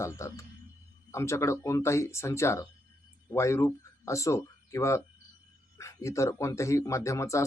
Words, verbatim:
चालतात. आमच्याकडं कोणताही संचार वायुरूप असो किंवा इतर कोणत्याही माध्यमाचा